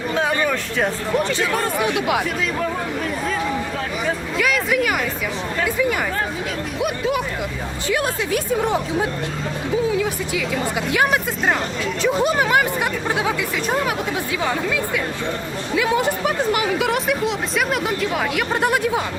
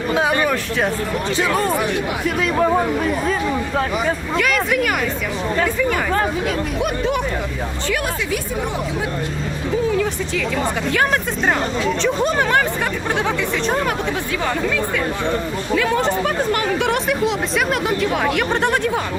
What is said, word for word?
Нароща. Цілий вагон бензину. Я извиняюся. Извиняюся. От доктор. Вчилася вісім років. Ми був в університеті, можна сказати. Я медсестра. Чого ми маємо сказати продавати все? Чого ми маємо бути без дивану? Не можу спати з мамою. Дорослий хлопець, як на одному дивані. Я продала диван.